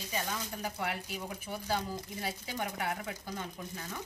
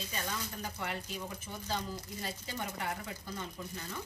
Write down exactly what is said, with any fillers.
అయితే ఎలా ఉంటుందో క్వాలిటీ ఒకటి చూద్దాము. ఇది నచ్చితే మరొకటి ఆర్డర్ పెట్టుకుందాం అనుకుంటున్నాను.